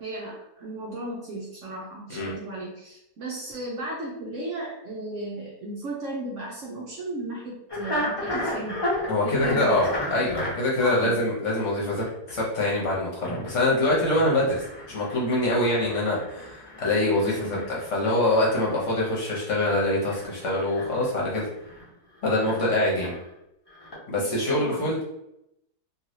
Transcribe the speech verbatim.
هي الموضوع لطيف بصراحة مش هكدب عليك. بس بعد الكلية آه، الفول تايم بيبقى أحسن أوبشن من ناحية آه، الفريلانس. هو كده كده اه ايوه كده كده لازم لازم وظيفه ثابت- ثابته يعني بعد ما اتخرج. بس انا دلوقتي اللي هو انا بدرس مش مطلوب مني قوي يعني ان انا الاقي وظيفه ثابته، فاللي هو وقت ما ابقى فاضي اخش اشتغل، الاقي تاسك اشتغله وخلاص على كده، بدل ما افضل قاعد يعني. بس الشغل فول